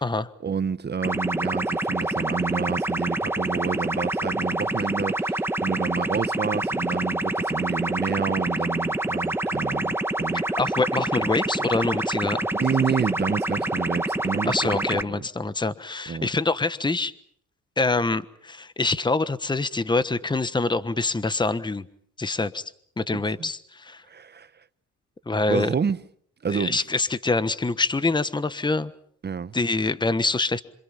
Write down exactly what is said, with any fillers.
Aha. Und, ähm, ja, die fingen das dann an, da hast du dir die Packung geholt, dann war's halt nur am Wochenende, wenn du dann mal raus warst und dann wird das irgendwie immer mehr und dann, ja, keine Ahnung. Ach, wa- auch mit Vapes oder nur mit Zigaretten? Nee, nee, damals gab's keine Vapes. Ach Damals, so, okay, du meinst damals, ja. ja. Ich finde auch heftig, ähm, ich glaube tatsächlich, die Leute können sich damit auch ein bisschen besser anlügen, sich selbst, mit den Vapes. Weil Warum? Also, ich, es gibt ja nicht genug Studien erstmal dafür. ja. Die werden nicht so schlecht